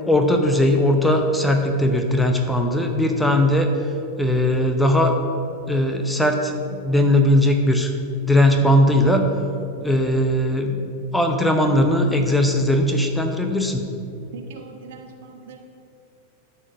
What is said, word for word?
orta düzey, orta sertlikte bir direnç bandı. Bir tane de e, daha e, sert denilebilecek bir direnç bandıyla e, antrenmanlarını, egzersizlerini çeşitlendirebilirsin.